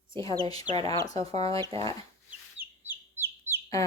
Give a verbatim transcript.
See how they're spread out so far like that?